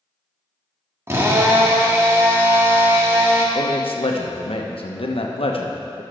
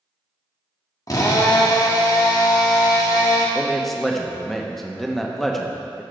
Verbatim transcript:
Well, it's legend remains, and in that legend, it